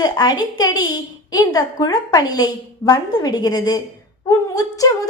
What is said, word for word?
அடிக்கடி இந்த குழப்பநிலை வந்து விடுகிறது. உன் உச்ச முதல்